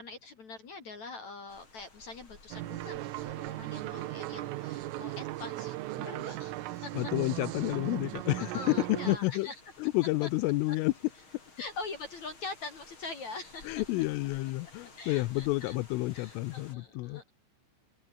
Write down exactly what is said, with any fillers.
Karena itu sebenarnya adalah, eee, kayak misalnya batu sandungan untuk seorang yang lumayan yang, eee, advance gitu kan, Kak. Batu loncatan kali berarti, Kak. Heeh, iya. Bukan batu sandungan. Oh iya, batu loncatan maksud saya. Iya iya iya. Iya, betul, Kak, batu loncatan, Kak, betul.